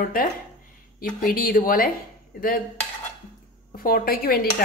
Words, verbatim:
ഈ പിടി ഇതുപോലെ ഇത് ഫോട്ടോയ്ക്ക് വേണ്ടിയിട്ടാണ്